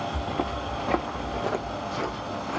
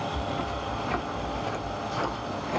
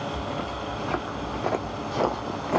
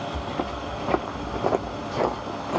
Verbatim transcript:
(no speech)